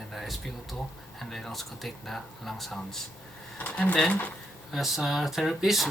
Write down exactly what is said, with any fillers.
and the S P O two, and then also take the lung sounds. And then as a therapist,